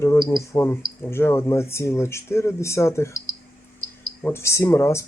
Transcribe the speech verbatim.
Природній фон вже одна ціла чотири десятих. От в сім раз